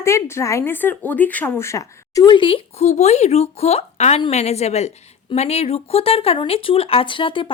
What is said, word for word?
ড্রাইনেসের অধিক সমস্যা। চুলটি খুবই রুক্ষ, আনম্যানেজেবল, মানে রুক্ষতার কারণে চুল আঁচড়াতে